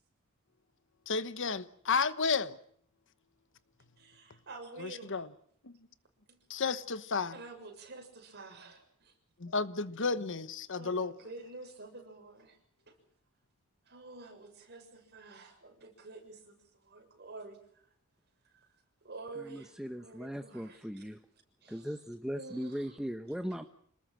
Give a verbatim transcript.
Say it again. I will. I will. Where she go? Testify. I will testify of the goodness of the Lord. The goodness of the Lord. Oh, I will testify of the goodness of the Lord. Glory. Glory. I'm gonna say this last one for you, because this is blessed to be right here. Where my